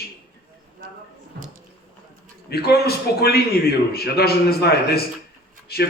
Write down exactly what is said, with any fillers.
В якомусь поколінні віруючі, я навіть не знаю, десь ще